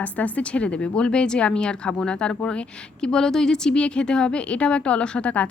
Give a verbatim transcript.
আস্তে আস্তে ছেড়ে দেবে, বলবে যে আমি আর খাবো না। তারপরে কি বলো তো, ওই যে চিবিয়ে খেতে হবে, এটাও একটা অলসতা কাজ